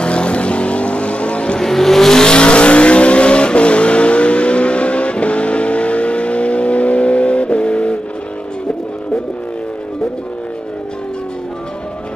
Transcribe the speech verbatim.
(no speech)